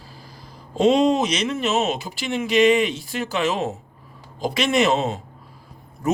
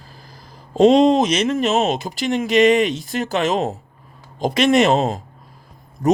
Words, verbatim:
오, 얘는요 겹치는 게 있을까요? 없겠네요.